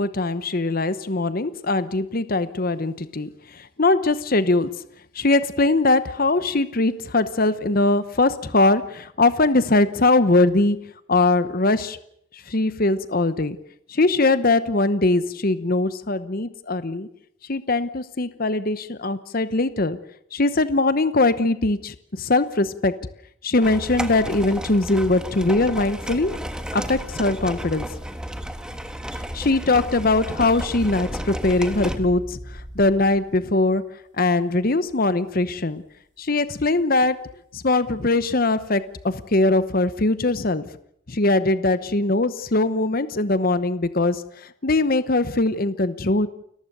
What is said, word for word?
Over time, she realized mornings are deeply tied to identity, not just schedules. She explained that how she treats herself in the first hour often decides how worthy or rushed she feels all day. She shared that one days she ignores her needs early, she tend to seek validation outside later. She said morning quietly teach self-respect. She mentioned that even choosing what to wear mindfully affects her confidence. She talked about how she likes preparing her clothes the night before and reduce morning friction. She explained that small preparation are effect of care of her future self. She added that she knows slow movements in the morning because they make her feel in control.